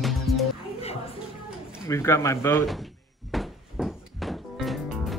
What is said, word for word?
We've got my boat.